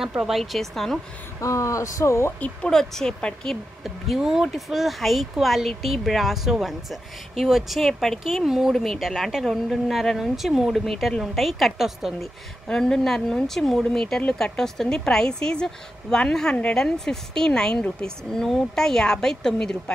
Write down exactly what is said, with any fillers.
Provide చేస్తాను. So ఇప్పుడు వచ్చేప్పటికి beautiful high quality brasso once. ఇవి వచ్చేప్పటికి మూడు మీటర్లు అంటే రెండున్నర నుంచి మూడు మీటర్లు ఉంటాయి. కట్ వస్తుంది, రెండున్నర నుంచి మూడు మీటర్లు కట్ వస్తుంది. Price is one hundred and fifty nine rupees, నూట యాభై తొమ్మిది రూపాయలు.